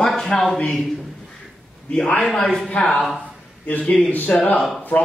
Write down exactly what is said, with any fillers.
Watch how the, the ionized path is getting set up from